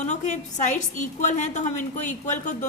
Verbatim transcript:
दोनों के sides equal हैं तो हम इनको इक्वल को